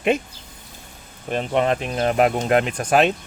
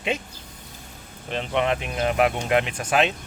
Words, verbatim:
Okay? So yan po ang ating uh, bagong gamit sa site.